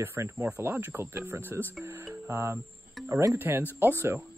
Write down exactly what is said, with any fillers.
different morphological differences, um, orangutans also